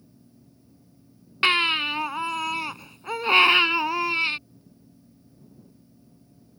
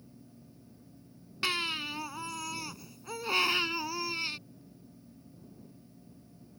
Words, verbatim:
(no speech)